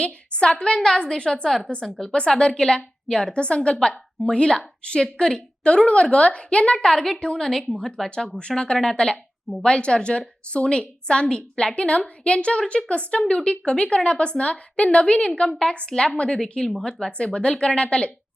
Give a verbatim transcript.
सातव्यांदाच देशाचा अर्थसंकल्प सादर केलाय। या अर्थसंकल्पात महिला, शेतकरी, तरुण वर्ग यांना टार्गेट ठेवून अनेक महत्त्वाच्या घोषणा करण्यात आल्या। मोबाईल चार्जर, सोने, चांदी, प्लॅटिनम यांच्यावरची कस्टम ड्युटी कमी करण्यापासून ते नवीन इन्कम टॅक्स स्लॅब मध्ये देखील महत्त्वाचे बदल करण्यात आले।